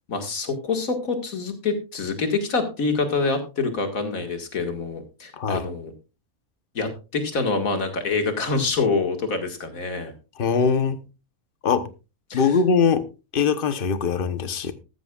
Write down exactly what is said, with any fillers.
まあ、そこそこ続け、続けてきたって言い方で合ってるかわかんないですけれども、はい。あの、やってきたのはまあなんか映画鑑賞とかですかね。ほーん。あ、僕も映画鑑賞よくやるんですよ。